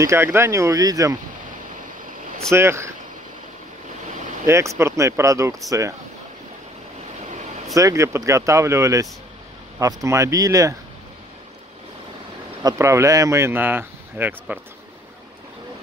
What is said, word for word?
Никогда не увидим цех экспортной продукции. Цех, где подготавливались автомобили, отправляемые на экспорт.